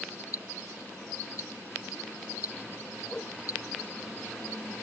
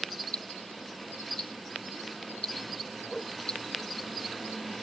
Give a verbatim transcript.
(no speech)